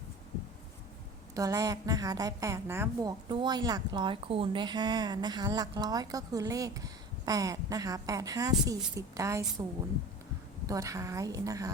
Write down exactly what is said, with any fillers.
ตัวแรกนะคะได้แปดนะบวกด้วยหลักร้อยคูณด้วยห้านะคะหลักร้อยก็คือเลขแปดนะคะแปด ห้า สี่สิบได้ศูนย์ตัวท้ายนะคะ